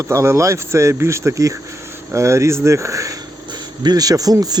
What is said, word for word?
Але лайф це більш таких різних, більше функцій.